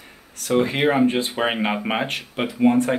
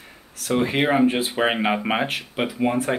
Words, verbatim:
So here I'm just wearing not much, but once I